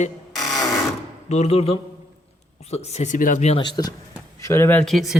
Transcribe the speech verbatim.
Durdurdum. Usta sesi biraz bir yanaştır. Şöyle belki ses